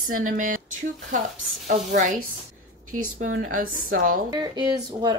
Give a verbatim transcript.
cinnamon, two cups of rice, teaspoon of salt. Here is what